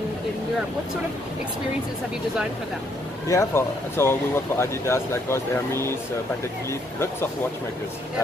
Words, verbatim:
in Europe. What sort of experiences have you designed for them? Yeah, for, so we work for Adidas, Lacoste, Hermes, uh, Patek Philippe, lots of watchmakers. Yeah.